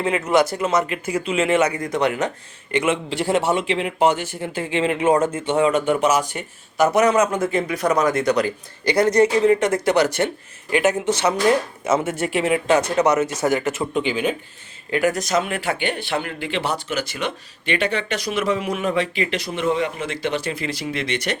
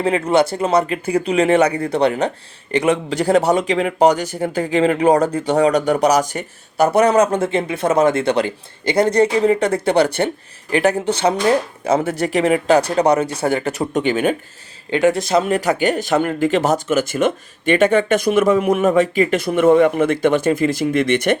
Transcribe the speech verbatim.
ক্যাবিনেটগুলো আছে এগুলো মার্কেট থেকে তুলে নিয়ে লাগিয়ে দিতে পারি না, এগুলো যেখানে ভালো ক্যাবিনেট পাওয়া যায় সেখান থেকে ক্যাবিনেটগুলো অর্ডার দিতে হয়, অর্ডার দেওয়ার পর আসে, তারপরে আমরা আপনাদেরকে এমপ্লিফায়ার বানিয়ে দিতে পারি। এখানে যে ক্যাবিনেটটা দেখতে পাচ্ছেন এটা কিন্তু সামনে আমাদের যে ক্যাবিনেটটা আছে এটা বারো ইঞ্চি সাইজের একটা ছোট্ট ক্যাবিনেট, এটা যে সামনে থাকে সামনের দিকে ভাঁজ করা ছিল, তো এটাকে একটা সুন্দরভাবে মুন্না ভাই কেটে সুন্দরভাবে আপনারা দেখতে পাচ্ছেন ফিনিশিং দিয়ে দিয়েছে।